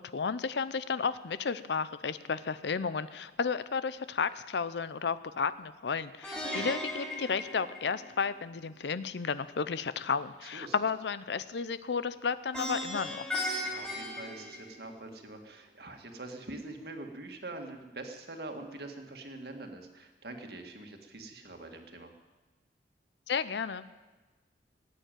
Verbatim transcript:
Autoren sichern sich dann oft Mitspracherecht bei Verfilmungen, also etwa durch Vertragsklauseln oder auch beratende Rollen. Viele, die geben die Rechte auch erst frei, wenn sie dem Filmteam dann auch wirklich vertrauen. So ist es. Aber so ein Restrisiko, das bleibt dann aber immer noch. Ja, auf jeden Fall ist es jetzt nachvollziehbar. Ja, jetzt weiß ich wesentlich mehr über Bücher, einen Bestseller und wie das in verschiedenen Ländern ist. Danke dir, ich fühle mich jetzt viel sicherer bei dem Thema. Sehr gerne.